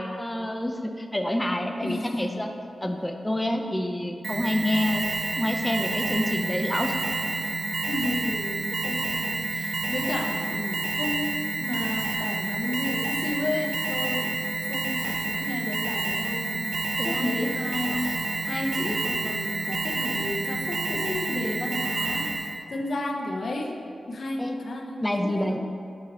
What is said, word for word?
Ờ, phải nói hài ấy, tại vì chắc ngày xưa tầm tuổi tôi á thì không hay nghe, không hay xem về cái chương trình đấy lắm. Ừm, với cả, ừm, không mà bảo ngắm nghe cũng siêu ấy, tôi không hẳn nghe lời bài đấy đâu. Thế Trước á? đấy hai hai anh chị còn còn có kết hợp với ca khúc cũng về văn hóa dân gian, kiểu ấy, hay, Ê, khá là hay, bài gì vậy?